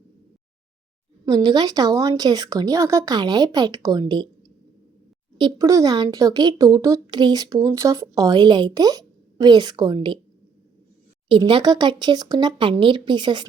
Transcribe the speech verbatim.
ముందుగా stove on చేసుకొని ఒక కడాయి పెట్టుకోండి. ఇప్పుడు దాంట్లోకి two to three spoons of oil అయితే వేసుకోండి. ఇందాక కట్ చేసుకున్న పన్నీర్ పీసెస్